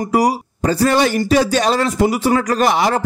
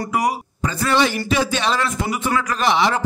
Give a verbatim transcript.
ప్రతి నెల ఇంటి అద్దె అలవెన్స్ పొందుతున్నట్లుగా ఆరోపణ